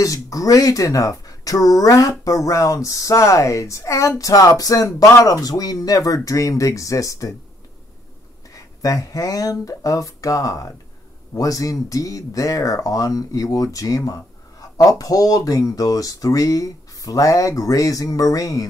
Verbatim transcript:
is great enough to wrap around sides and tops and bottoms we never dreamed existed. The hand of God was indeed there on Iwo Jima, upholding those three flag-raising Marines